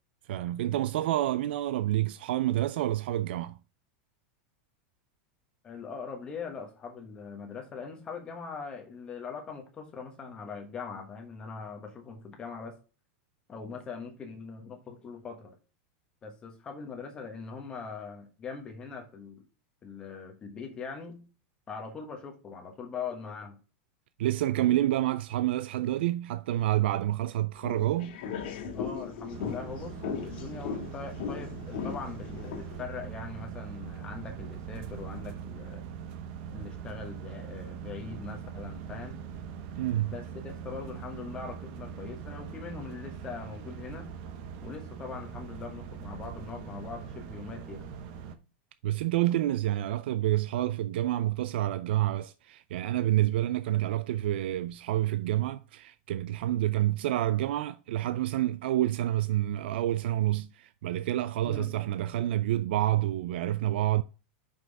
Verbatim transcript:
فاهمك. انت مصطفى مين اقرب ليك، صحاب المدرسه ولا صحاب الجامعه؟ الأقرب ليا لا أصحاب المدرسة، لأن أصحاب الجامعة العلاقة مقتصرة مثلا على الجامعة، فاهم إن أنا بشوفهم في الجامعة بس، أو مثلا ممكن نخرج كل فترة. بس أصحاب المدرسة لأن هما جنبي هنا في ال... في, ال... في البيت يعني، فعلى طول بشوفهم، على طول بقعد معاهم. لسه مكملين بقى معاك صحاب مدرسه لحد دلوقتي حتى مع بعد ما خلاص هتتخرج اهو؟ اه الحمد لله. هو بص، الدنيا وانت طي- طيب طبعا بت... بتفرق يعني، مثلا عندك اللي سافر وعندك اللي اشتغل بع- بعيد مثلا، فاهم. امم. بس لسه برضه الحمد لله علاقتنا كويسة، وفي منهم اللي لسه موجود هنا، ولسه طبعا الحمد لله بنخرج مع بعض، بنقعد مع بعض شبه يومات يعني. بس انت قلت ان يعني علاقتك باصحابك في الجامعه مقتصره على الجامعه بس. يعني انا بالنسبه لي انا كانت علاقتي في بصحابي في الجامعه كانت الحمد لله كانت مقتصره على الجامعه لحد مثلا اول سنه، مثلا أو اول سنه ونص. بعد كده لا خلاص، اصل امم. احنا دخلنا بيوت بعض وعرفنا بعض.